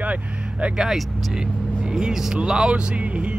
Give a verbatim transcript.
Guy, that guy's, he's lousy. He